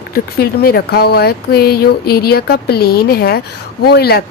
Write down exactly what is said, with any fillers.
electric field में रखा हुआ है कि जो एरिया का प्लेन है वो इलेक्ट्रिक